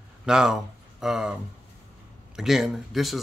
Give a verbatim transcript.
Now, um, again, this is